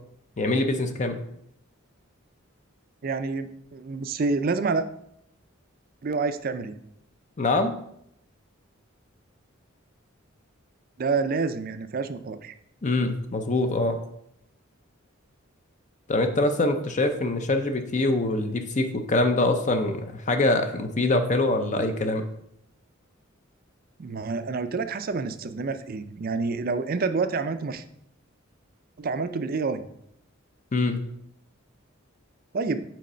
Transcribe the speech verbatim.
يعمل لي بيزنس كامل. يعني بس لازم على بيو عايز تعمل ايه؟ نعم. ده لازم يعني ما فيهاش نقاش. امم مظبوط اه. طب انت مثلا انت شايف ان شات جي بي تي والديب سيك والكلام ده اصلا حاجه مفيده وحلوه ولا اي كلام؟ ما انا قلت لك حسب هنستخدمها في ايه. يعني لو انت دلوقتي عملت مشروع عملته بالاي اي، امم طيب